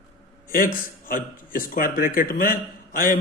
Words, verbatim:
x और square bracket में I am